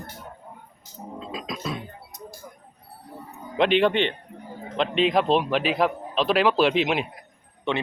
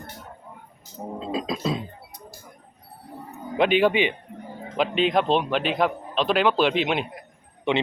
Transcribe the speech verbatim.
สวัสดีครับพี่สวัสดีครับผมสวัสดีครับเอาตัวไหนมาเปิดพี่มื้อนี่